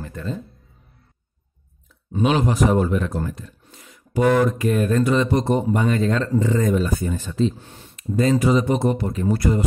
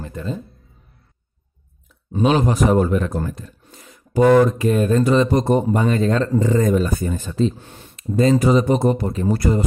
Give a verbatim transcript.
cometer, ¿eh? No los vas a volver a cometer. Porque dentro de poco van a llegar revelaciones a ti. Dentro de poco, porque muchos de